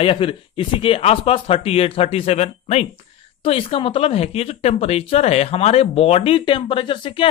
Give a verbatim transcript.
या फिर इसी के आसपास थर्टी एट, थर्टी सेवन, नहीं। तो इसका मतलब है कि ये जो टेम्परेचर है हमारे बॉडी टेम्परेचर से क्या